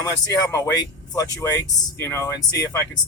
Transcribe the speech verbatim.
I'm gonna see how my weight fluctuates, you know, and see if I can